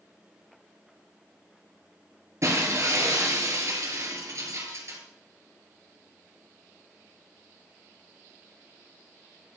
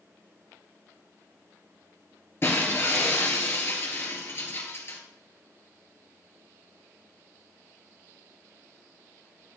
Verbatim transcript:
(no speech)